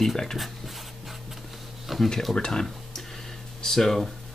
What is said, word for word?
b vector. Okay, over time. So